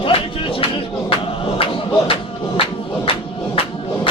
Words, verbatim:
太支持。